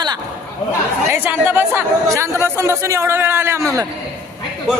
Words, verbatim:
शांत बसा, शांत बसून बसून एवढा वेळ आले आम्हाला.